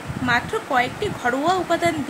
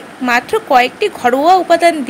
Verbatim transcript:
মাত্র কয়েকটি ঘরোয়া উপাদান